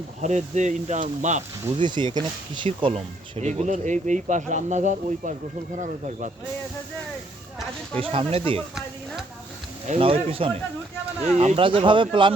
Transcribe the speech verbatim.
ঘরের যে ইনটা মাপ বুঝেছি, এখানে কৃষির কলম এগুলোর এই এই পাশ রান্নাঘর, ওই পাশ গোসলখানা, ওই পাশ বাথরুম। এই সামনে দিয়ে না ওই পিছনে আমরা যেভাবে প্ল্যান